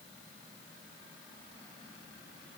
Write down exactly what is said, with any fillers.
(no speech)